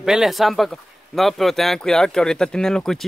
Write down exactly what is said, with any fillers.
Pele Zampa, no, pero tengan cuidado que ahorita tienen los cuchillos.